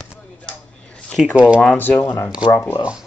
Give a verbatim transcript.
Kiko Alonso, and a Garoppolo.